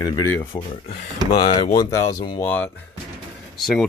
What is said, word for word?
in a video for it. My one thousand watt single